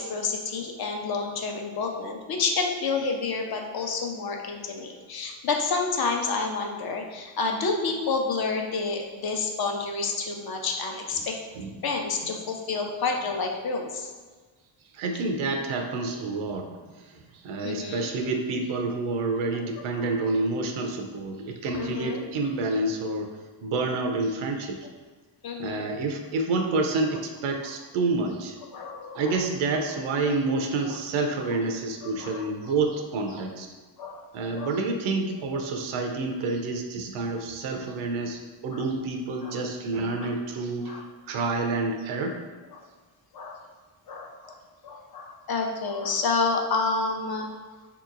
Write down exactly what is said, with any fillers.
reciprocity and long-term involvement, which can feel heavier but also more intimate. But sometimes I wonder, uh, do people blur the, these boundaries too much and expect friends to fulfill party-like rules? I think that happens a lot, uh, Mm-hmm. especially with people who are already dependent on emotional support. It can create Mm-hmm. imbalance or burnout in friendships. Uh, Mm-hmm. if if one person expects too much, I guess that's why emotional self-awareness is crucial in both contexts. Uh, but do you think our society encourages this kind of self-awareness, or do people just learn it through trial and error? Okay, so um